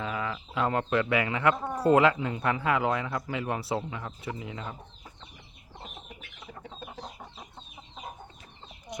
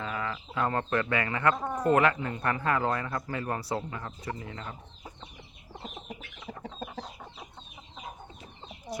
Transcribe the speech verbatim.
เอามาเปิดแบ่งนะครับคู่ละ หนึ่งพันห้าร้อย นะครับไม่รวมส่งนะครับชุดนี้นะครับ